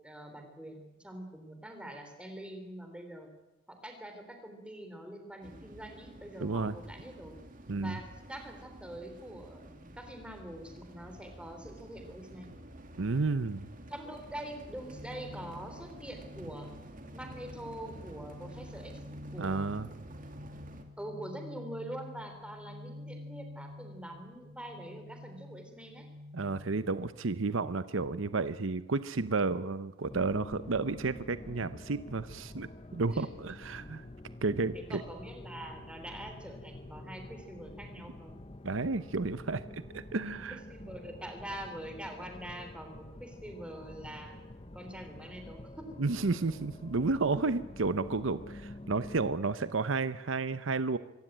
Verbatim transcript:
ờ, bản quyền trong của một tác giả là Stanley, nhưng mà bây giờ họ tách ra cho các công ty nó liên quan đến kinh doanh ý, bây giờ Đúng họ rồi. nộp lại hết rồi. Ừ. Và các phần sắp tới của các phim Marvel nó sẽ có sự xuất hiện của X-Men. Ừ. Trong Doomsday, Doomsday có xuất hiện của Magneto, của Professor X, của à. ừ, của rất nhiều người luôn, và toàn là những diễn viên đã từng đóng vai đấy ở các phần trước của X-Men ấy. Ờ, thế thì tớ cũng chỉ hy vọng là kiểu như vậy thì Quicksilver của tớ nó đỡ bị chết một cách nhảm xít mà đúng không? Cái cái cái cậu có biết là nó đã trở thành có hai Quicksilver khác nhau không? Đấy, kiểu như vậy. Quicksilver được tạo ra với cả Wanda, còn một Quicksilver là con trai của Magneto. Đúng rồi, kiểu nó cũng kiểu nó kiểu nó sẽ có hai hai hai luồng